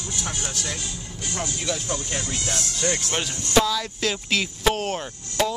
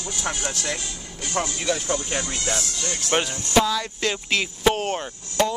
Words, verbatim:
What time did I say? You, probably, you guys probably can't read that. Six. But it's five fifty-four.